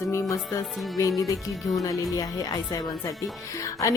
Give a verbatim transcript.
मी मस्त अशी वेणी देखील घेऊन आलेली आहे आईसाहेबांसाठी आणि